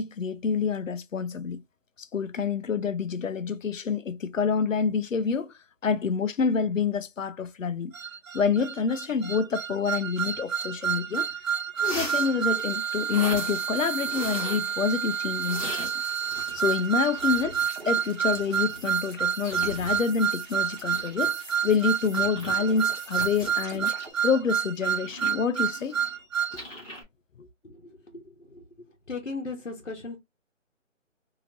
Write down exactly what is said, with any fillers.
creatively and responsibly. School can include the digital education, ethical online behavior, and emotional well-being as part of learning. When youth understand both the power and limit of social media, they can use it into innovative, collaborative, and lead positive change in society. So, in my opinion, a future where youth control technology rather than technology control youth will lead to more balanced, aware, and progressive generation. What you say? Taking this discussion